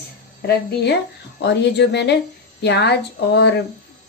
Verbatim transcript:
रख दी है। और ये जो मैंने प्याज और